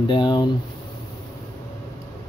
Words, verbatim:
Down.